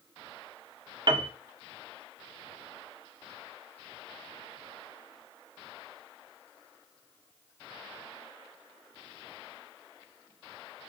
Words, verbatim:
(no speech)